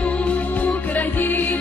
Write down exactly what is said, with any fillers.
(no speech)